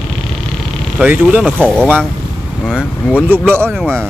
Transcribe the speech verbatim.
Thấy chú rất là khổ các bác. Đấy, muốn giúp đỡ nhưng mà